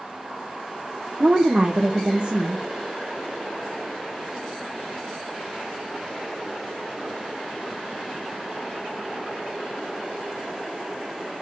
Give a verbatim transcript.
Onde mai potete pensare?